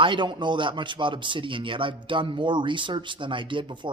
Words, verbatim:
I don't know that much about Obsidian yet. I've done more research than I did before